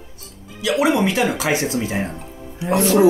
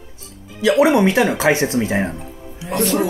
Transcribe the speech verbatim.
いや俺も見たのよ解説みたいなの。あそれ